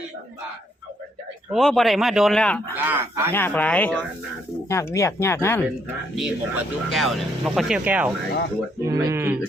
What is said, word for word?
โอ้บ่ได้มาโดนแล้วยากหลายยากเวียกยากนั่นนี่หมกปลาซิ่วแก้วเนี่ยหมกปลาซิ่วแก้ว